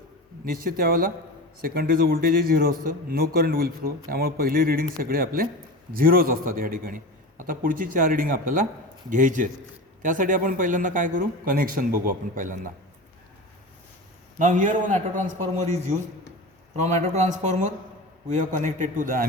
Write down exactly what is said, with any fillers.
निश्चित त्यावेळेला सेकंडरीचं व्होल्टेजही झिरो असतं, नो करंट विल फ्लो, त्यामुळे पहिली रिडिंग सगळे आपले झिरोच असतात या ठिकाणी. आता पुढची चार रिडिंग आपल्याला घ्यायची आहेत. त्यासाठी आपण पहिल्यांदा काय करू, कनेक्शन बघू आपण पहिल्यांदा. Now here one auto transformer is use. From auto transformer we are connected to the